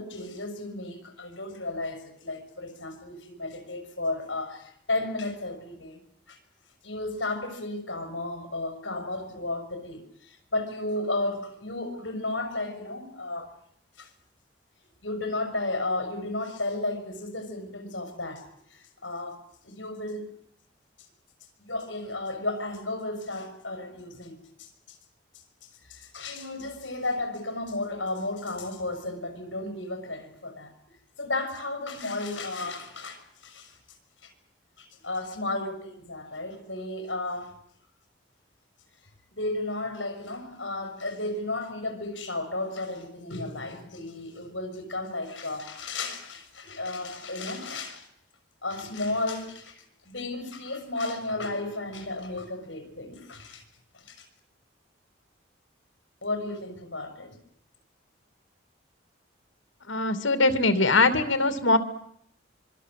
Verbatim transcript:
choices you make, uh, you don't realize it. Like, for example, if you meditate for uh, ten minutes every day, you will start to feel calmer, uh, calmer throughout the day. But you, uh, you do not, like, you know, uh, you do not, uh, uh, you do not tell like this is the symptoms of that. Uh, you will, your, in, uh, your anger will start uh, reducing. You just say that I've become a more uh, more calmer person, but you don't give a credit for that. So that's how the small uh, uh, small routines are, right? They uh, they do not, like, you know uh, they do not need a big shout outs or anything in your life. They will become like uh, uh, you know a small. They will stay small in your life and uh, make a great thing. What do you think about it? Uh, so definitely, I think you know small